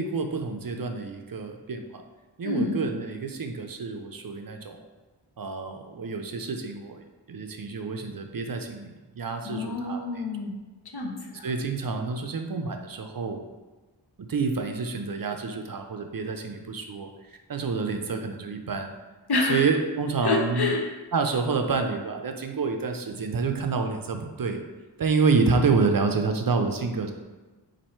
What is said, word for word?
经过不同阶段的一个变化。因为我个人的一个性格是，我属于那种，呃，我有些事情，我有些情绪，我会选择憋在心里，压制住它的那种。哦，这样子啊。所以经常当出现不满的时候，我第一反应是选择压制住它，或者憋在心里不说。但是我的脸色可能就一般，所以通常那时候的伴侣吧，要经过一段时间，他就看到我脸色不对，但因为以他对我的了解，他知道我的性格